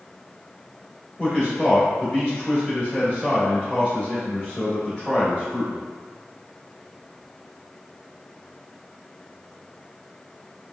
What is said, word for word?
With his thought, the beast twisted his head aside and tossed his antlers so that the try was fruitless.